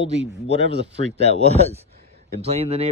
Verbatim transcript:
whatever the freak that was, and playing the neighbor.